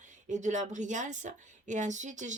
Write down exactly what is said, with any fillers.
et de la brillance. Et ensuite,